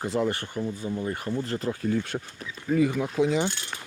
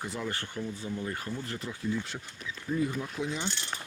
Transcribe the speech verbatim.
Казали, що хомут замалий. Хомут вже трохи ліпше ліг на коня.